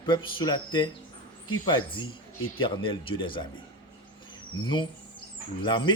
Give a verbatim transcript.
peuple sur la terre qui pas dit éternel Dieu des armées. Nous, l'armée